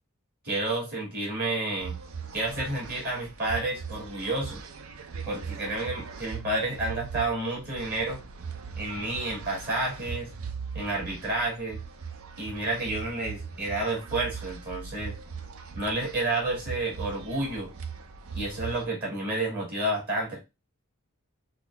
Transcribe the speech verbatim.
Quiero sentirme, quiero hacer sentir a mis padres orgullosos, porque creo que, que mis padres han gastado mucho dinero en mí, en pasajes, en arbitrajes, y mira que yo no les he dado esfuerzo, entonces no les he dado ese orgullo, y eso es lo que también me desmotiva bastante.